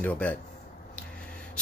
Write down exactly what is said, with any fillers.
into a bed.